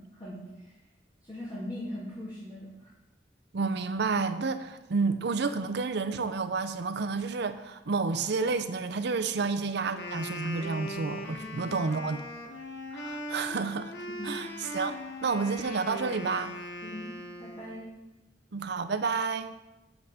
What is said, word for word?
很就是很命很 push 那种。我明白，但嗯，我觉得可能跟人种没有关系嘛，可能就是某些类型的人，他就是需要一些压力啊，所以才会这样做。我我懂的，我懂。行，那我们今天先聊到这里吧。嗯，拜拜。嗯，好，拜拜。